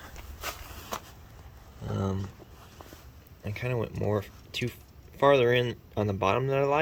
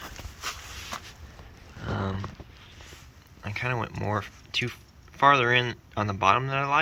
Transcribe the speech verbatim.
Um, I kind of went more too farther in on the bottom than I like.